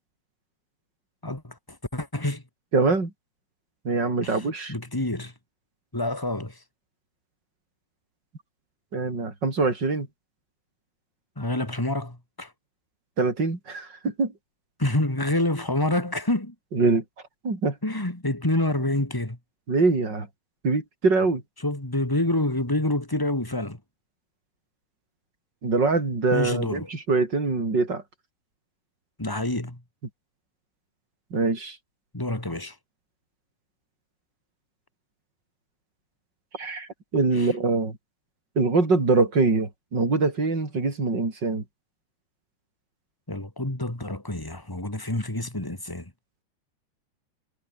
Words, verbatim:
أكتر. كمان؟ إيه يا عم تعبوش؟ بكتير. لا خالص. يعني خمسة وعشرين. غلب حمارك. تلاتين. غلب حمارك. غير. اتنين وأربعين كيلو. ليه يا كبير كتير أوي. شوف بي- بيجروا بيجروا كتير أوي فعلا. ده الواحد ماشي آه، دوره. بيمشي شويتين بيتعب. ده حقيقة. ماشي. دورك يا باشا. ال- آه، الغدة الدرقية موجودة فين في جسم الإنسان؟ الغدة الدرقية موجودة فين في جسم الإنسان؟